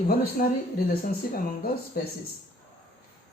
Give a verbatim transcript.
Evolutionary relationship among the species.